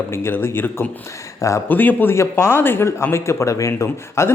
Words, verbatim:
அப்படிங்கிறது இருக்கும். புதிய புதிய பாதைகள் அமைக்கப்பட வேண்டும். அது